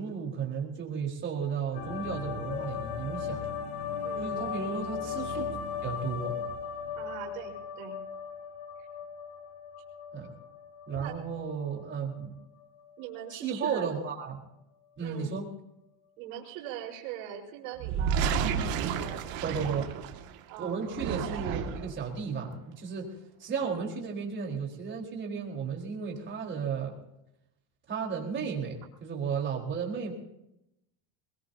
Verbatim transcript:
路可能就会受到宗教这个文化的影响，就是他比如说他吃素比较多啊，对对，嗯，然后嗯，你们气候的话，嗯，你说。你们去的是新德里吗？不不不，我们去的是一个小地方，就是实际上我们去那边，就像你说，其实去那边我们是因为他的他的妹妹，就是我老婆的妹妹。